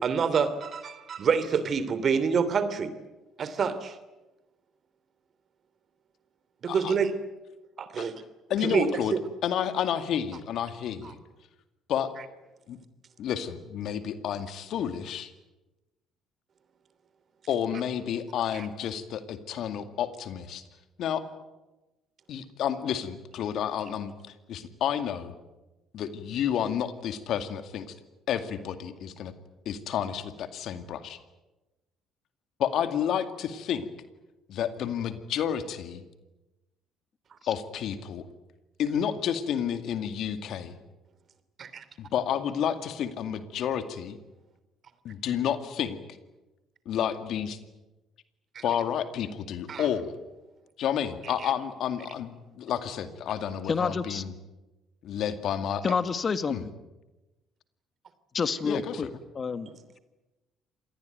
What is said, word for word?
another race of people being in your country as such. Because when they... And you know what, Claude, and I, and I hear you, and I hear you, but listen, maybe I'm foolish, or maybe I'm just the eternal optimist. Now, um, listen, Claude, I, um, listen, I know that you are not this person that thinks everybody is gonna is tarnished with that same brush. But I'd like to think that the majority of people, not just in the in the U K, but I would like to think a majority do not think like these far right people do. Or, do you know what I mean? I, I'm, I'm, I'm, like I said, I don't know whether I'm just, being led by my... Can I just say something? Mm. Just real yeah, quick. Um,